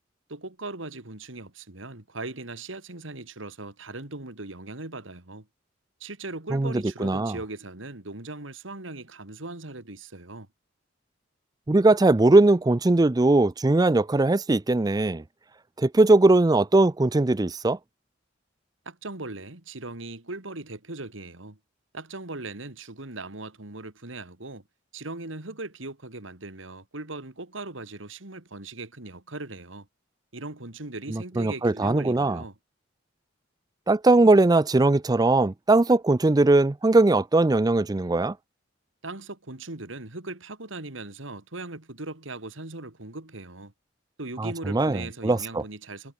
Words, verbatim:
또 꽃가루바지 곤충이 없으면 과일이나 씨앗 생산이 줄어서 다른 동물도 영향을 받아요. 실제로 그런 꿀벌이 문제도 줄어든 있구나. 지역에서는 농작물 수확량이 감소한 사례도 있어요. 우리가 잘 모르는 곤충들도 중요한 역할을 할 수 있겠네. 대표적으로는 어떤 곤충들이 있어? 딱정벌레, 지렁이, 꿀벌이 대표적이에요. 딱정벌레는 죽은 나무와 동물을 분해하고, 지렁이는 흙을 비옥하게 만들며, 꿀벌은 꽃가루 바지로 식물 번식에 큰 역할을 해요. 이런 곤충들이 정말 그런 생태계 역할을 다 균형을 하는구나. 이뤄요. 딱정벌레나 지렁이처럼 땅속 곤충들은 환경에 어떤 영향을 주는 거야? 땅속 곤충들은 흙을 파고 다니면서 토양을 부드럽게 하고 산소를 공급해요. 또 아, 유기물을 정말 분해해서 몰랐어. 영양분이 잘 섞여